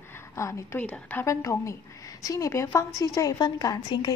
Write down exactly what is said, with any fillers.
啊，你对的，他认同你，请你别放弃这一份感情，可以